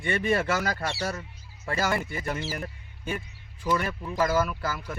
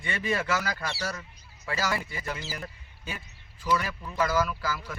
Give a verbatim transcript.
જે બી અગાઉના ખાતર પડ્યા હોય ને તે જમીનની અંદર એ છોડને પૂરું પાડવાનું કામ કરે.